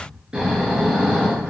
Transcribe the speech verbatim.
(no speech)